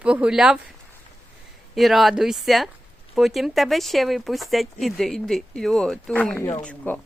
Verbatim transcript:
Погуляв і радуйся. Потім тебе ще випустять. Іди, іди. От, умничко.